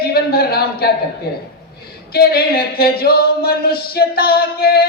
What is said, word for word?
जीवन भर राम क्या करते रहे कि ऋण थे जो मनुष्यता के